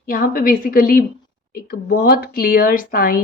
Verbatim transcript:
यहाँ पे बेसिकली एक बहुत क्लियर साइन